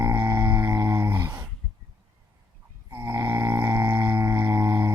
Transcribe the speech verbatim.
(no speech)